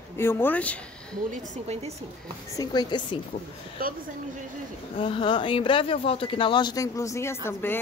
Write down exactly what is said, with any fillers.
E o mullet? Mullet cinquenta e cinco. cinquenta e cinco. Todos em gengibre. Uhum. Em breve eu volto aqui na loja, tem blusinhas As também.